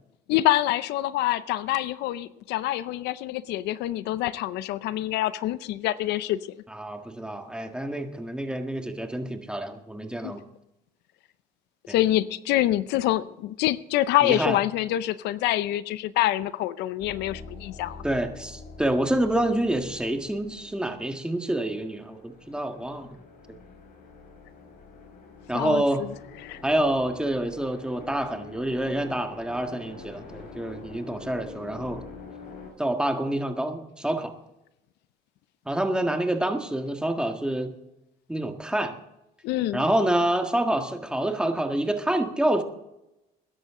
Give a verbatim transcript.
一般来说的话，长大以后，长大以后应该是那个姐姐和你都在场的时候，他们应该要重提一下这件事情啊。不知道，哎，但是那可能那个那个姐姐真挺漂亮的，我没见到过。所以你这是你自从这就是她也是完全就是存在于就是大人的口中，你也没有什么印象了。对，对我甚至不知道那具体谁亲是哪边亲戚的一个女儿，我都不知道，我忘了。对。然后还有就有一次就大很有点有点有点大了，大概二三年级了，对，就是已经懂事儿的时候，然后在我爸工地上搞烧烤，然后他们在拿那个当时的烧烤是那种炭。嗯，然后呢，烧烤是烤着烤着烤着，一个炭掉